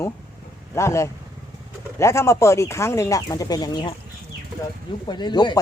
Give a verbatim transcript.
ลาดเลยแล้วถ้ามาเปิดอีกครั้งหนึ่งนะมันจะเป็นอย่างนี้ฮะยุบไปเรื่อยๆ